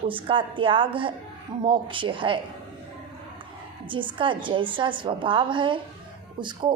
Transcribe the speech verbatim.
उसका त्याग मोक्ष है। जिसका जैसा स्वभाव है उसको